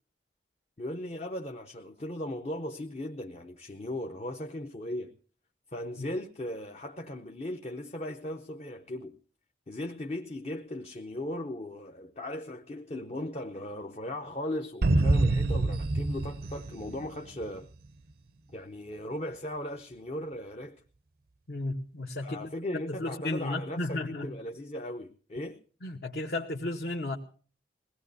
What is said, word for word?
يقول لي ابدا، عشان قلت له ده موضوع بسيط جدا يعني بشنيور، هو ساكن فوقيه. فنزلت، آه، حتى كان بالليل، كان لسه بقى يستنى الصبح يركبه. نزلت بيتي جبت الشنيور، وانت عارف ركبت البونتا الرفيعه خالص وخارم الحيطه ومركب له تك تك. الموضوع ما خدش يعني ربع ساعه ولا الشنيور آه، راكب. مم. بس اكيد ففكرة ان خدت انت فلوس تعتمد منه على ها. نفسك دي بتبقى لذيذه قوي. ايه؟ اكيد خدت فلوس منه ها.